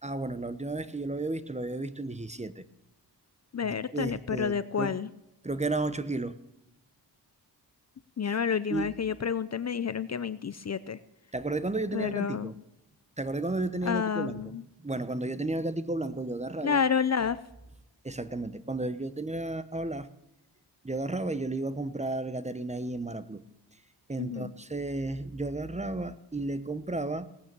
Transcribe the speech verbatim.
Ah, bueno, la última vez que yo lo había visto, lo había visto en diecisiete. Vértale, pero Este, ¿de creo, cuál? creo que eran ocho kilos. Mi hermano, la última vez Y que yo pregunté me dijeron que veintisiete. ¿te acordé cuando yo tenía el Pero, gatico? ¿Te acordé cuando yo tenía el gatico ah, blanco? Bueno, cuando yo tenía el gatico blanco, yo agarraba. claro, Love. Exactamente. Cuando yo tenía a Olaf, yo agarraba y yo le iba a comprar Gatorina ahí en Maraplu. Ujú. Entonces yo agarraba y le compraba.